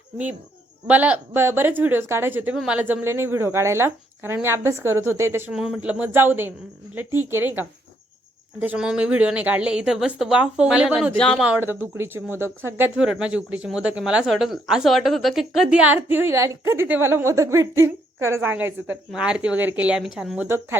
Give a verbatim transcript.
मी मला ब बरेच व्हिडिओज काढायचे होते, पण मला जमले नाही व्हिडिओ काढायला, कारण मी अभ्यास करत होते. त्याच्यामुळे म्हटलं मग जाऊ दे, म्हटलं ठीक आहे नाही का, त्याच्यामुळे मी व्हिडिओ नाही काढले. इथं मस्त वाफवले पण होते. जाम आवडतात उकडीचे मोदक, सगळ्यात फेवरेट माझी उकडीचे मोदक आहे. मला असं वाटत असं वाटत होतं की कधी आरती होईल आणि कधी ते मला मोदक भेटतील, खरं सांगायचं तर. मग आरती वगैरे केली आम्ही, छान मोदक खाल्ले.